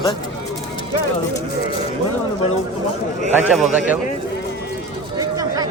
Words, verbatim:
कांचा बोलता क्या